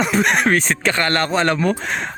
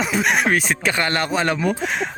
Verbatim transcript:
Visit ka, kala ko alam mo.